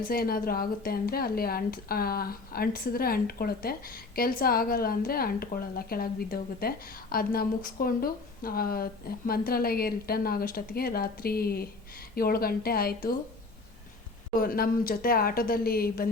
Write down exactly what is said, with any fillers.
ಕೆಲಸ ಏನಾದರೂ ಆಗುತ್ತೆ ಅಂದರೆ ಅಲ್ಲಿ ಅಂಟ್ ಅಂಟಿಸಿದ್ರೆ ಅಂಟ್ಕೊಳ್ಳುತ್ತೆ, ಕೆಲಸ ಆಗಲ್ಲ ಅಂದರೆ ಅಂಟ್ಕೊಳ್ಳಲ್ಲ, ಕೆಳಗೆ ಬಿದ್ದೋಗುತ್ತೆ. ಅದನ್ನ ಮುಗಿಸ್ಕೊಂಡು ಮಂತ್ರಾಲಯಗೆ ರಿಟರ್ನ್ ಆಗೋಷ್ಟೊತ್ತಿಗೆ ರಾತ್ರಿ ಏಳು ಗಂಟೆ ಆಯಿತು. ನಮ್ಮ ಜೊತೆ ಆಟೋದಲ್ಲಿ ಬಂದು